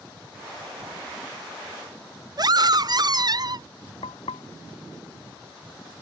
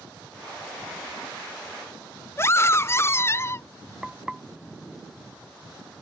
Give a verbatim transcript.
(no speech)